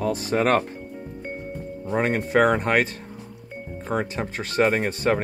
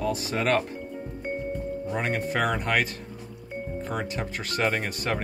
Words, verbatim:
All set up. Running in Fahrenheit. Current temperature setting is seventy.